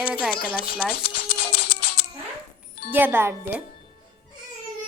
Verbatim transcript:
Evet arkadaşlar. Geberdi.